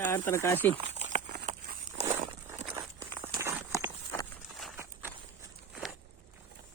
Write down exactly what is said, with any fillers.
Terima kasih.